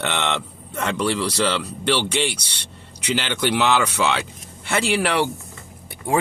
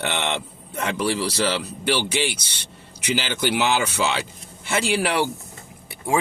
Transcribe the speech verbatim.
uh, I believe it was uh, Bill Gates, genetically modified. How do you know